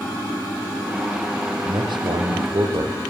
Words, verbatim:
Next one, we'll break.